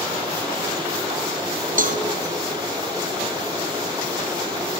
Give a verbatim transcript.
(no speech)